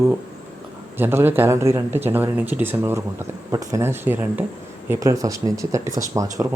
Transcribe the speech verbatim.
జనరల్గా calendar year అంటే జనవరి నుంచి డిసెంబర్ వరకు ఉంటుంది. బట్ ఫైనాన్షియల్ ఇయర్ అంటే ఏప్రిల్ ఫస్ట్ నుంచి థర్టీ ఫస్ట్ మార్చ్ వరకు